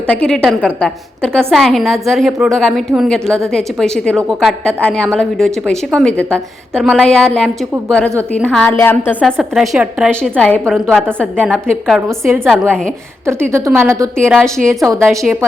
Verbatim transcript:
की रिटर्न करता. तर कसं आहे ना, जर हे प्रोडक्ट आम्ही ठेवून घेतलं तर त्याचे पैसे ते लोक काढतात आणि आम्हाला व्हिडिओचे पैसे कमी देतात. तर मला या लॅम्पची खूप गरज होती. हा लॅम्प तसा सतराशे अठराशेचा आहे, परंतु आता सध्या ना फ्लिपकार्टवर सेल चालू आहे, तर तिथं तुम्हाला तो तेराशे चौदाशे